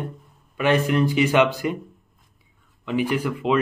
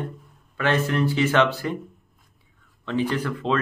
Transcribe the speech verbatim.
price range के हिसाब से, और नीचे से फोल्ड